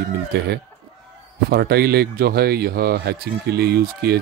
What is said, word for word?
मिलते हैं। Fertile egg जो है यह हैचिंग के लिए यूज़ किए